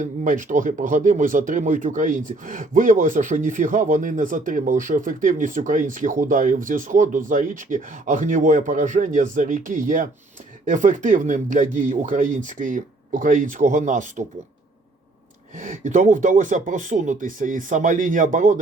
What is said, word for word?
менш трохи проходимо і затримують українців. Виявилося, що ніфіга вони не затримали, що ефективність українських ударів зі сходу, за річки, огневое пораження з-за ріки є ефективним для дій українського наступу. І тому вдалося просунутися, і сама лінія оборони